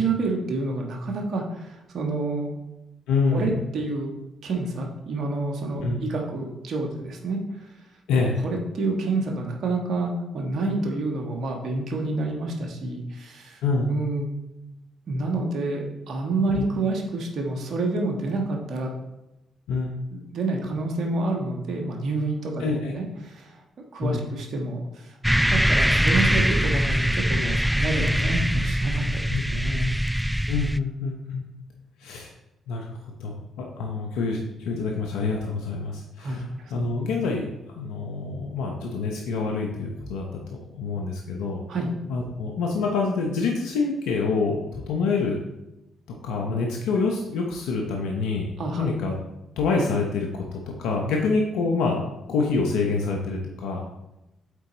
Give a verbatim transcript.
調べるっていうのがなかなか、その、これっうん。ていう検査、今のそのうん。医学上でですね、ええ。これっていう検査がなかなか、ま、ないというのも、まあ、勉強になりましたし、うん。うん、なので、あんまり詳しくしても、それでも出なかったらうん。出ない可能性もあるので、ま、入院とかええええ。ですね、詳しうん。くしても、だったらそれもそれでいいと思ったんで、ちょっともうそこまではね、もうしなかったですね。うん、ふんふんふん。なるほど。あ、あの、共有し共有いただきましてありがとうございます。はい、ありがとうあの、現在、あの、まあ、ちょっと寝つきが悪いということだったと思うんですけど、はい。あの、ま、そんな感じで自律神経を整えるとか、ま、寝つきをよす良くするために、あ、はい。何かトライされてることとか、逆にこう、まあ、コーヒーを制限されてるとか